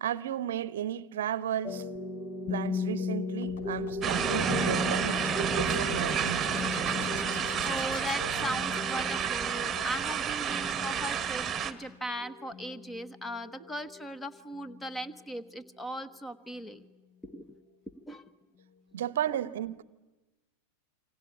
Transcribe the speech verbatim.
Have you made any travels plans recently? I'm starting to save up. Oh, that sounds wonderful. I have been dreaming of a trip to Japan for ages. Uh, the culture, the food, the landscapes, it's all so appealing. Japan is in-